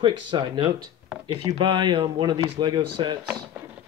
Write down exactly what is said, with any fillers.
quick side note, if you buy um, one of these Lego sets